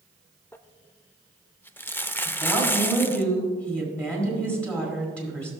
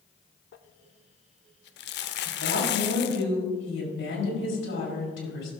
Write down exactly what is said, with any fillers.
Without more ado, he abandoned his daughter to her